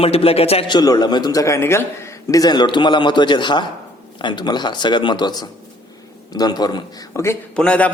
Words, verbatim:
Multiply करायचा actual लोडला, म्हणजे तुमचा काय निघेल डिझाईन लोड. तुम्हाला महत्वाचे हा आणि तुम्हाला हा सगळ्यात महत्वाचा दोन फॉर्म्युला. ओके, पुन्हा एकदा